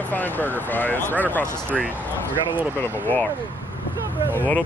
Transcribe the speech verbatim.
Find BurgerFi. It's right across the street. We got a little bit of a walk. A little